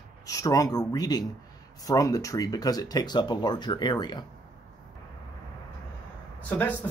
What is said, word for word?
stronger reading from the tree because it takes up a larger area. So that's the